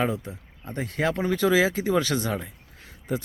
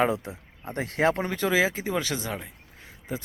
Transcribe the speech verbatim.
झाड होतं. आता हे आपण विचारूया किती वर्षाचं झाड आहे.